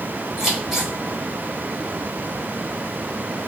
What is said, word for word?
(no speech)